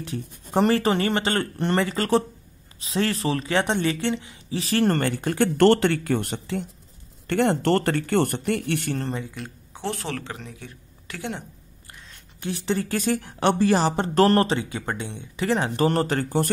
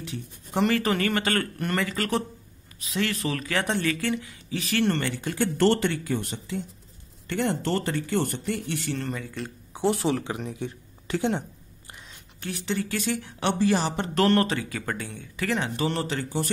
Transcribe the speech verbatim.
थी, कमी तो नहीं, मतलब न्यूमेरिकल को सही सोल्व किया था, लेकिन इसी न्यूमेरिकल के दो तरीके हो सकते हैं, ठीक है ना, दो तरीके हो सकते हैं इसी न्यूमेरिकल को सोल्व करने के, ठीक है ना। किस तरीके से, अब यहाँ पर दोनों तरीके पढ़ेंगे, ठीक है ना, दोनों तरीकों से